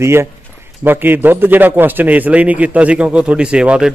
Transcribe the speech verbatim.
है। बाकी दुध जिहड़ा क्वेश्चन इस लई नहीं कीता सी क्योंकि थोड़ी सेवा ते